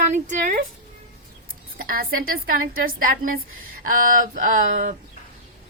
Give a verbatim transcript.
connectors, uh, sentence connectors, that means uh, uh,